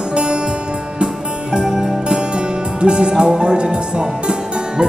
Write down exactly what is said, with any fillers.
This is our original song.